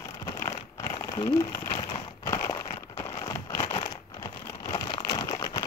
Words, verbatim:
Please.